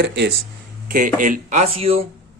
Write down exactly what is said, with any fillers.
es que el ácido